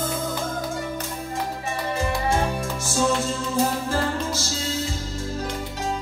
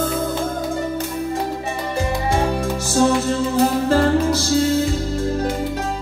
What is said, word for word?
소중한 당신